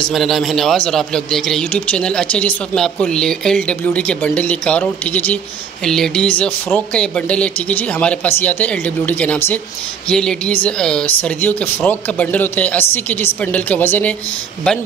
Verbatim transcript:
मेरा नाम है नवाज़ और आप लोग देख रहे हैं यूट्यूब चैनल। अच्छा जी, इस वक्त मैं आपको एल डब्ल्यू डी के बंडल दिखा रहा हूँ। ठीक है जी, लेडीज़ फ़्रॉक का ये बंडल है। ठीक है जी, हमारे पास ये आता है एल डब्ल्यू डी के नाम से। ये लेडीज़ सर्दियों के फ़्रॉक का बंडल होता है। अस्सी के जी इस बंडल का वज़न है। बन